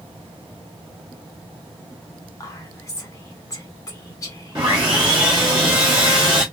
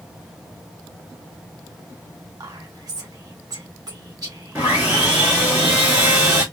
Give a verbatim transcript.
are listening to D J